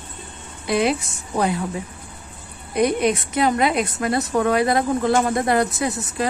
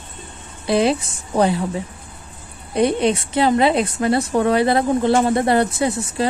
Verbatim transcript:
X Y হবে। এই এক্সকে আমরা এক্স মাইনাস ফোর ওয়াই দ্বারা গুণ করলে আমাদের দাঁড়াচ্ছে এক্স স্কোয়ার